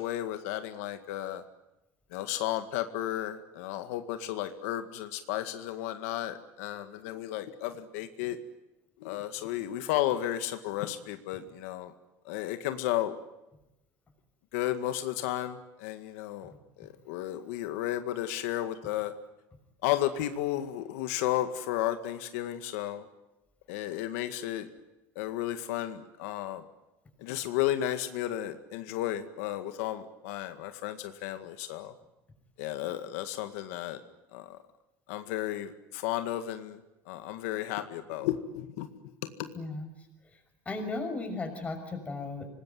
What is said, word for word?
way with adding like uh you know salt and pepper, and a whole bunch of like herbs and spices and whatnot. Um, and then we like oven bake it. Uh, so we we follow a very simple recipe, but you know it, it comes out good most of the time, and you know we're we are able to share with the all the people who, who show up for our Thanksgiving. So it, it makes it a really fun, um, and just a really nice meal to enjoy uh, with all my my friends and family. So yeah, that, that's something that uh, I'm very fond of, and uh, I'm very happy about. Yeah. I know we had talked about